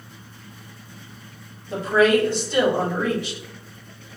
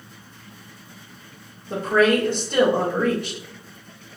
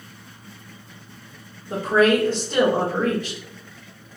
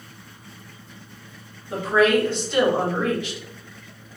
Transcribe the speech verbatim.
The prey is still unreached.